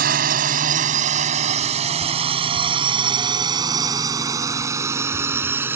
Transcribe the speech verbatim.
(no speech)